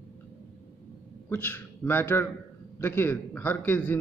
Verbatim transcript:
कुछ मैटर देखिए, हर के